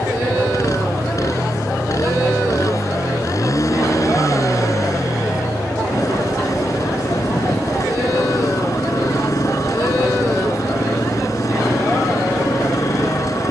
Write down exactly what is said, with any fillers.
(no speech)